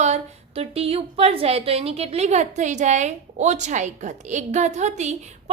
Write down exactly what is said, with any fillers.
પર તો ટી ઉપર જાય તો એની કેટલી ઘાત થઈ જાય? ઓછા એક ઘાત. એક ઘાત હતી